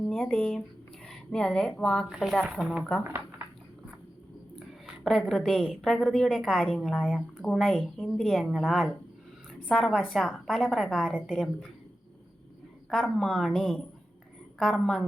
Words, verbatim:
ഇനി അതേ ഇനി അതിലെ വാക്കുകളുടെ അർത്ഥം നോക്കാം. പ്രകൃതി പ്രകൃതിയുടെ കാര്യങ്ങളായ, ഗുണൈ ഇന്ദ്രിയങ്ങളാൽ, സർവശ പല പ്രകാരത്തിലും, കർമാണി കർമ്മങ്ങൾ